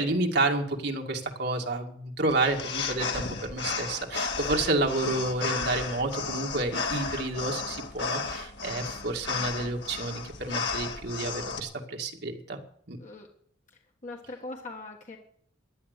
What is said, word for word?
Limitare un pochino questa cosa, trovare comunque del tempo per me stessa. O forse il lavoro re da remoto, comunque ibrido se si può, è forse una delle opzioni che permette di più di avere questa flessibilità. Mh. Mh. Un'altra cosa che